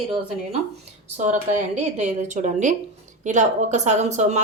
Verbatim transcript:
ఈరోజు నేను సోరకాయ అండి ఇది చూడండి ఇలా ఒక సగం సో